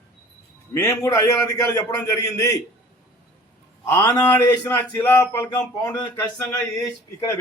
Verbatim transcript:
మేము కూడా ఐఆర్ అధికారులు చెప్పడం జరిగింది. ఆనాడు వేసిన శిలా పలకం ఫౌండేషన్ ఖచ్చితంగా ఇక్కడ